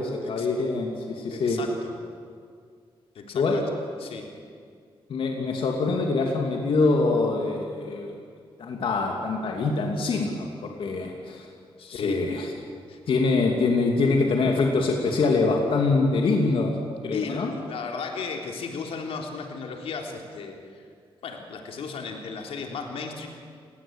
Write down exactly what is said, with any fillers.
Sí, sí, sí. Exacto. Exacto. Igual, sí. Me, me sorprende que le hayan metido eh, tanta, tanta guita encima, ¿no? Porque sí. eh, tiene, tiene, tiene que tener efectos especiales bastante lindos, creo, ¿no? La verdad que, que sí, que usan unas, unas tecnologías, este, bueno, las que se usan en, en las series más mainstream,